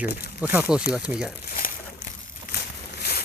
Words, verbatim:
Look how close he lets me get.